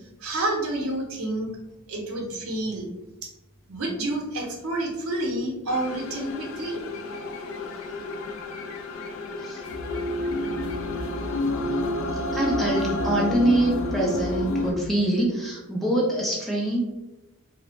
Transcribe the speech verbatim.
How do you think it would feel? Would you explore it fully or return quickly? An al- alternate present would feel both strange